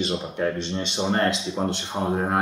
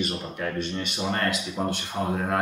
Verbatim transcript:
perché bisogna essere onesti quando si fanno delle analisi